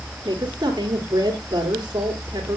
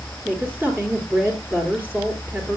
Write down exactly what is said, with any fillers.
Take a stuffing of bread, butter, salt, pepper,